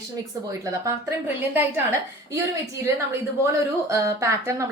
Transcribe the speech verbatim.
Mix പോയിട്ടുള്ളത്. അപ്പൊ അത്രയും ബ്രില്യന്റ് ആയിട്ടാണ് ഈ ഒരു മെറ്റീരിയൽ നമ്മൾ ഇതുപോലൊരു പാറ്റേൺ